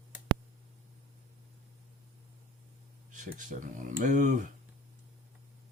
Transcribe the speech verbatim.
Six doesn't want to move.